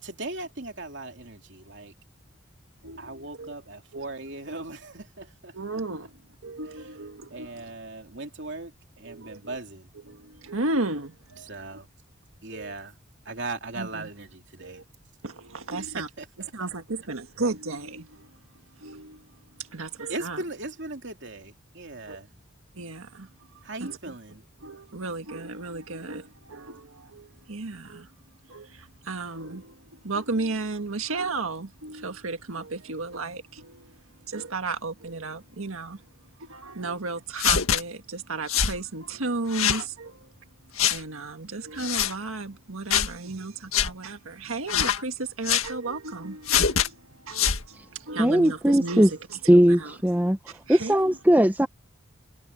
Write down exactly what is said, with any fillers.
Today, I think I got a lot of energy. Like, I woke up at four a.m. mm. and went to work and been buzzing. Mm. So, yeah, I got I got mm. a lot of energy today. That sounds it sounds like it's been a good day. That's what's it's up. been it's been a good day. Yeah. Yeah. How you That's feeling? Really good, really good. Yeah. Um, welcome in, Michelle. Feel free to come up if you would like. Just thought I'd open it up, you know. No real topic. Just thought I'd play some tunes and um, just kind of vibe, whatever, you know, talk about whatever. Hey, Priestess Erica, welcome. Now, hey, let me know if this music is too loud. Yeah. It hey. sounds good. So-